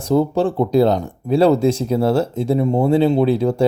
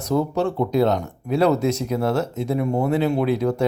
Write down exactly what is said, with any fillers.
Super കുട്ടികളാണ്. വില ഉദ്ദേശിക്കുന്നത് ഇതിന് മൂന്നിനും കൂടി ഇരുപത്തേഴ്